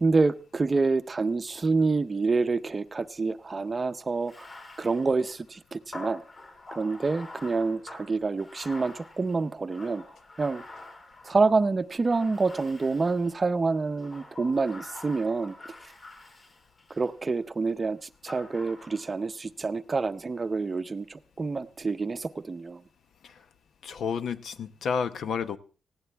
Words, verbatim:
근데 그게 단순히 미래를 계획하지 않아서 그런 거일 수도 있겠지만, 그런데 그냥 자기가 욕심만 조금만 버리면 그냥 살아가는데 필요한 거 정도만 사용하는 돈만 있으면 그렇게 돈에 대한 집착을 부리지 않을 수 있지 않을까라는 생각을 요즘 조금만 들긴 했었거든요. 저는 진짜 그 말에 너무